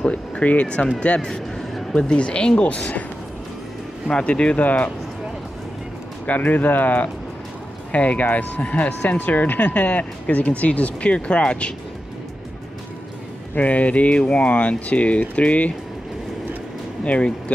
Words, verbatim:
create some depth with these angles. I'm gonna have to do the, gotta do the, hey guys, censored, because you can see just pure crotch. Ready, one, two, three. There we go.